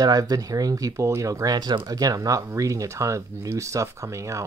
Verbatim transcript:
that I've been hearing people, you know, granted, I'm, again, I'm not reading a ton of new stuff coming out.